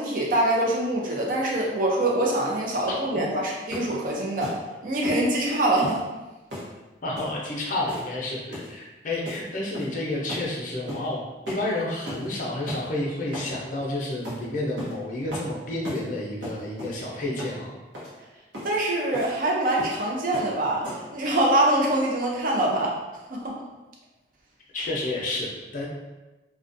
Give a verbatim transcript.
体大概都是木质的，但是我说我想的那个小的布点它是金属合金的，你肯定记差了。啊，我记差了应该是。哎，但是你这个确实是，哇哦，一般人很少很少会会想到就是里面的某一个这么边缘的一个一个小配件啊。但是还蛮常见的吧？你只要拉动抽屉就能看到它。确实也是，但